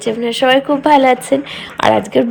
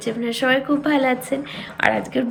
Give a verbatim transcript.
আপনারা সবাই খুব ভালো আছেন আর আজকের